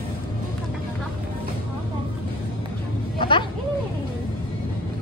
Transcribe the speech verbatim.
Apa?